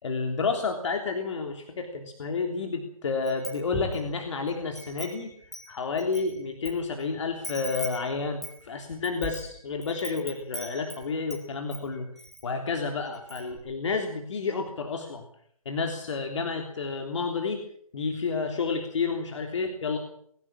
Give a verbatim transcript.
الدراسة بتاعتها دي م مش فاكر كان اسمها إيه، دي بت بيقول لك إن إحنا عالجنا السنة دي حوالي ميتين وسبعين ألف عيان في أسنان بس، غير بشري وغير علاج طبيعي والكلام ده كله، وهكذا بقى. فالناس بتيجي أكتر أصلا، الناس جامعة النهضة دي دي فيها شغل كتير ومش عارف إيه، يلا